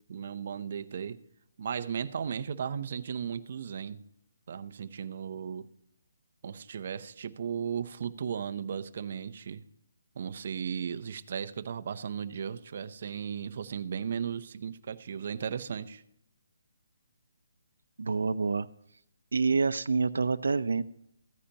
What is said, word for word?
Tomei um banho, deitei. Mas mentalmente eu tava me sentindo muito zen. Tava me sentindo como se estivesse, tipo, flutuando, basicamente. Como se os estresses que eu tava passando no dia tivessem, fossem bem menos significativos. É interessante. Boa, boa. E assim, eu tava até vendo.